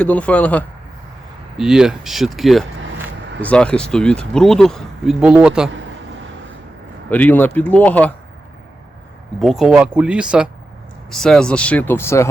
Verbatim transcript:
Донфенга. Є щитки захисту від бруду, від болота, рівна підлога, бокова куліса, все зашито, все